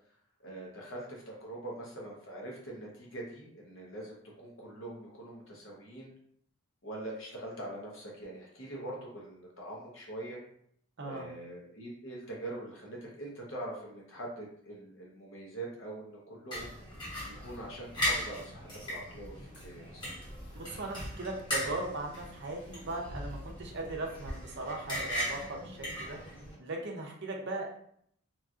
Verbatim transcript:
آآ دخلت في تجربة مثلًا فعرفت النتيجة دي، إن لازم تكون كلّهم يكونوا متساويين والّا اشتغلت على نَفْسك؟ يعني احكِ لي برضه بالتعمُّق شوية آه. آآ إيه إيه التجارب اللي خلّتك أنت تعرف إن تحدد ال المميزات أو إن كلّهم يكونوا عشان تحافظ على صحتك العقلية والفكرية مثلًا؟ بُص، هو أنا هاحكي لك تجارب عامة في حياتي، وبعد أنا ما كنتش قادر أفهم بصراحة العلاقة بالشكل ده، لكن هاحكي لك بقى